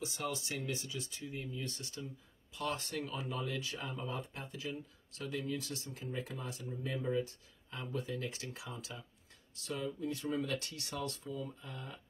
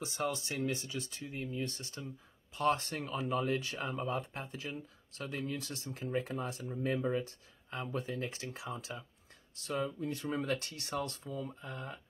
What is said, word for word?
the cells send messages to the immune system, passing on knowledge um, about the pathogen, so the immune system can recognize and remember it um, with their next encounter. So we need to remember that T cells form uh,